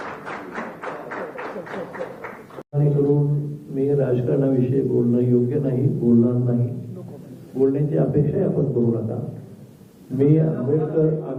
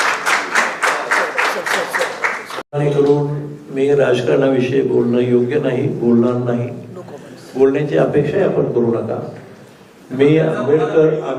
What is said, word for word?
करून मी राजकारणाविषयी बोलणं योग्य नाही, बोलणार नाही, बोलण्याची अपेक्षाही आपण करू नका. मी आंबेडकर